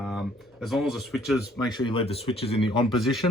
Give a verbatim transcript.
Um, as long as the switches, make sure you leave the switches in the on position.